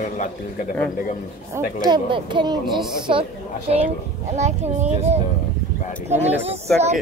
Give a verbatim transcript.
Okay, but can you just suck thing and I can eat it? Can you just suck it?